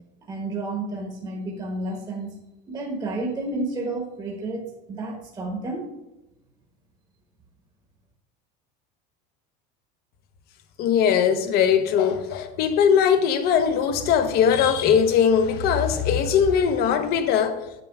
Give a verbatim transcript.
and wrong turns might become lessons that guide them instead of regrets that stop them. Yes, very true. People might even lose the fear of aging because aging will not be the